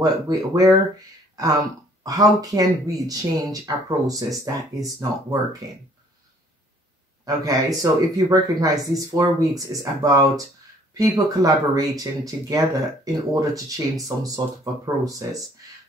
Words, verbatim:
What, where, um, how can we change a process that is not working? Okay, so if you recognize these four weeks is about people collaborating together in order to change some sort of a process.